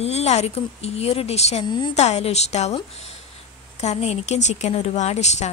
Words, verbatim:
എല്ലാവർക്കും ഈ ഒരു ഡിഷ് എന്തായാലും ഇഷ്ടാവും. കാരണം എനിക്കും ചിക്കൻ ഒരുപാട് ഇഷ്ടമാണ്.